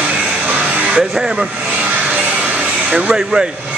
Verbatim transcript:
There's Hammer and Ray Ray.